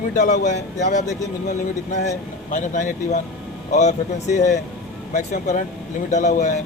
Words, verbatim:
Limit डाला हुआ है, यहाँ पे आप देखिए मिनिमम लिमिट इतना है माइनस नाइन एट्टी वन और फ्रिक्वेंसी है, मैक्सिमम करंट लिमिट डाला हुआ है।